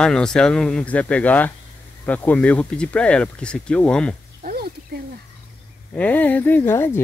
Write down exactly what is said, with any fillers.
Ah não, se ela não, não quiser pegar pra comer, eu vou pedir pra ela, porque isso aqui eu amo. Olha outro pé lá. É, é verdade.